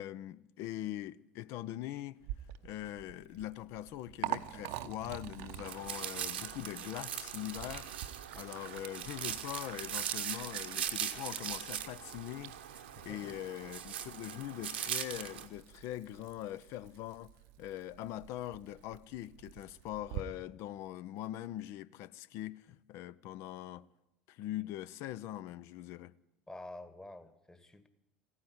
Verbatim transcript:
Euh, et étant donné euh, la température au Québec très froide, nous avons euh, beaucoup de glace l'hiver. Alors, euh, je veux pas, éventuellement, euh, les Québécois ont commencé à patiner et euh, ils sont devenus de très, de très grands euh, fervents euh, amateurs de hockey, qui est un sport euh, dont euh, moi-même j'ai pratiqué euh, pendant plus de seize ans même, je vous dirais. Ah, waouh, c'est super.